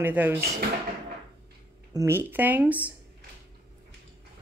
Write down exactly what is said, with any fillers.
one of those meat things.